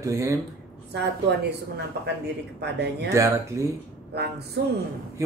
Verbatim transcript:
to him. Saat Tuhan Yesus menampakkan diri kepadanya. Directly. Langsung.